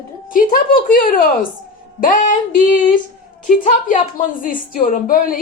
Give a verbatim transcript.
Kitap okuyoruz. Ben bir kitap yapmanızı istiyorum. Böyle